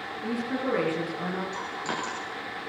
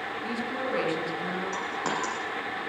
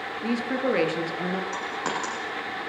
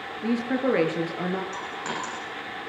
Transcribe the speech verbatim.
These preparations are not